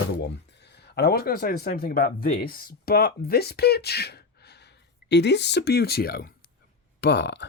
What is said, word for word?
other one. And I was going to say the same thing about this, but this pitch, it is Subbuteo, but